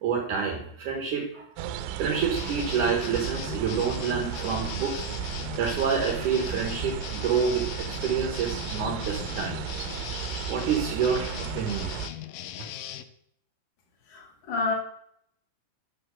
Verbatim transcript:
over time. Friendship friendships teach life lessons you don't learn from books. That's why I feel friendship grow with experiences, not just time. What is your opinion? Uh,